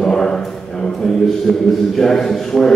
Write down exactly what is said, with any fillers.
And we're playing this tune. This is Jackson Square.